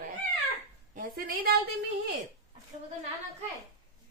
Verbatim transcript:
ऐसे नहीं डालते मिहिर, अच्छा वो तो ना ना खाए।